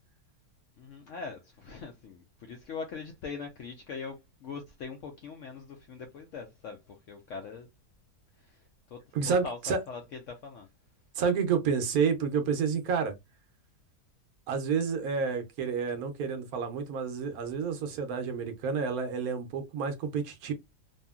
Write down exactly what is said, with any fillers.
Uhum. É, assim, por isso que eu acreditei na crítica e eu gostei um pouquinho menos do filme depois dessa, sabe? Porque o cara to- Porque sabe, total sabe sa- falar do que ele tá falando. sabe o que que eu pensei? Porque eu pensei assim, cara, às vezes, é, quer- é, não querendo falar muito, mas às ve- às vezes a sociedade americana ela, ela é um pouco mais competitiva,